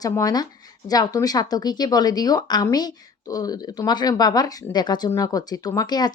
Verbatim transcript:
আচ্ছা ময়না, যাও তুমি সাত্তকীকে বলে দিও আমি তো তোমার বাবার দেখাশোনা করছি। তোমাকে আজ